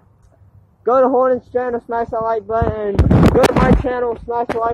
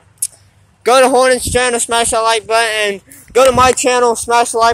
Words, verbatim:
Go to Hornets channel, smash that like button, and go to my channel, smash the like